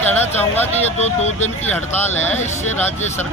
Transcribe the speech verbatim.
कहना चाहूँगा कि ये जो दो दिन की हड़ताल है, इससे राज्य सरकार